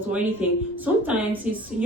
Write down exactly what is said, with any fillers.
or anything. Sometimes it's